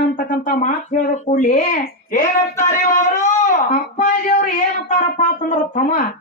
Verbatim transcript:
ಅಂತಕ್ಕಂತ ಮಾತು ಹೇಳಿದ ಕೂಡಲೇ ಏನಂತಾರೆ ಅವರು ಅಪ್ಪಾಜಿ ಅವ್ರು ಏನಂತಾರಪ್ಪ ಅಂತಂದ್ರ ತಮ್ಮ